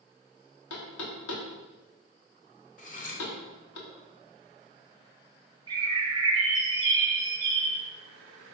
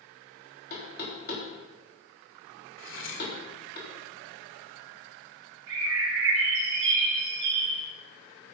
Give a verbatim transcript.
(no speech)